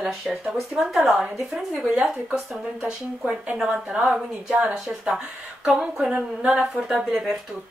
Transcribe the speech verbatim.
la scelta. Questi pantaloni, a differenza di quegli altri, costano trentacinque e novantanove, quindi già è una scelta comunque non, non affordabile per tutti.